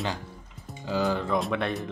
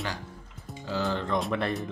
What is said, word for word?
Nè, uh, rồi bên đây